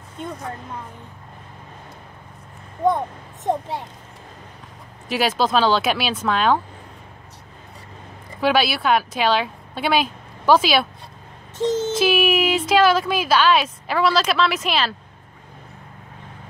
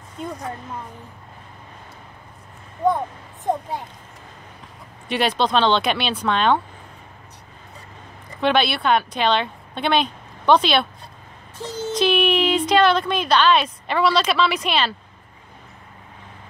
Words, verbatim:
You heard Mommy. Whoa, so big. Do you guys both want to look at me and smile? What about you, Con Taylor? Look at me. Both of you. Cheese. Cheese. Taylor, look at me. The eyes. Everyone look at Mommy's hand.